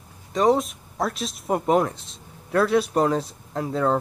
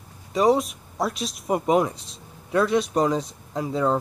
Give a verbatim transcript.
those are just for bonus. They're just bonus, and they're